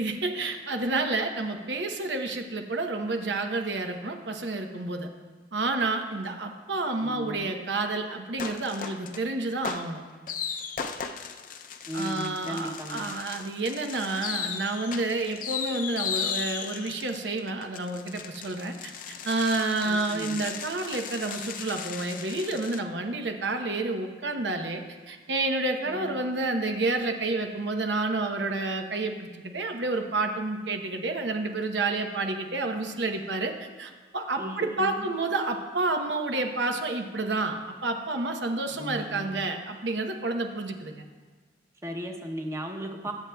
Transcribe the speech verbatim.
அதனால நம்ம பேசுற விஷயத்துல கூட ரொம்ப ஜாக்கிரதையா இருக்கணும், பசங்க இருக்கும்போது. ஆனா, இந்த அப்பா, அம்மாவுடைய காதல் அப்படிங்கிறது அவங்களுக்கு தெரிஞ்சு தான் ஆகணும். ஆ ம். அ கண்டிப்பாங்க. அது என்னன்னா, நான் வந்து எப்பவுமே வந்து நான் ஒரு ஒரு விஷயம் செய்வேன். அத நான் உங்ககிட்ட இப்ப சொல்றேன். ஆ ம். இந்த கார்ல எப்ப நம்ம சுற்றுலா போவோம், வெளியில வந்து நம்ம வண்டியில கார்ல ஏறி உட்கார்ந்தாலே, என்னுடைய கணவர் ம். வந்து அந்த கியர்ல கை வைக்கும்போது, நானும் அவரோட கைய பிடிச்சுக்கிட்டே, அப்படியே ஒரு பாட்டும் கேட்டுக்கிட்டே, நாங்க ரெண்டு பேரும் ஜாலியா பாடிக்கிட்டே, அவர் விசில் அடிப்பாரு. அப்ப அப்படி ம். ம். பார்க்கும்போது, அப்பா, அம்மாவுடைய பாசம் இப்படிதான். அப்ப அப்பா, அம்மா சந்தோஷமா இருக்காங்க, அப்படிங்கிறத குழந்தை புரிஞ்சுக்குதுங்க. சரியா சொன்னீங்க. அவங்களுக்கு பா